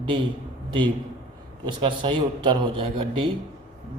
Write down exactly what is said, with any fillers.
D दीप, तो इसका सही उत्तर हो जाएगा डी